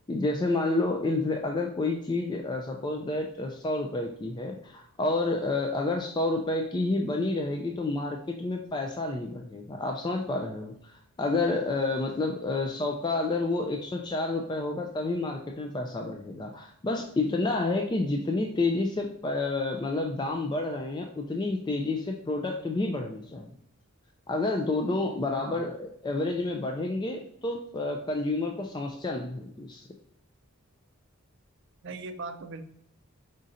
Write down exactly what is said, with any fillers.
कि जैसे मान लो इन्फ्ले अगर कोई चीज, सपोज दैट सौ रुपए की है, और अ, अगर सौ रुपए की ही बनी रहेगी तो मार्केट में पैसा नहीं बढ़ेगा। आप समझ पा रहे हो? अगर अ, मतलब अ, सौ का अगर वो एक सौ चार रुपए होगा तभी मार्केट में पैसा बढ़ेगा। बस इतना है कि जितनी तेजी से प- मतलब दाम बढ़ रहे हैं उतनी ही तेजी से प्रोडक्ट भी बढ़ने चाहिए। अगर दोनों बराबर एवरेज में बढ़ेंगे तो कंज्यूमर को समस्या नहीं होगी इससे। नहीं, ये बात तो बिल्कुल